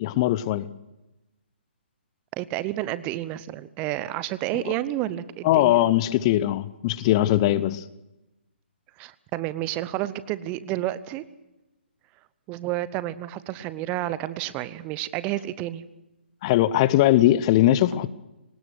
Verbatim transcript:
يحمروا شويه. إيه تقريبا قد ايه مثلا؟ آه عشر دقايق يعني ولا ك- قد ايه؟ اه اه مش كتير، اه مش كتير، عشر دقايق بس. تمام ماشي، انا خلاص جبت الدقيق دلوقتي، وتمام هحط الخميرة على جنب شوية. ماشي، اجهز ايه تاني؟ حلو، هاتي بقى الدقيق، خليه ناشف، حط